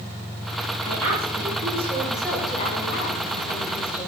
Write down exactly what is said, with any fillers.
I asked you, who's doing research at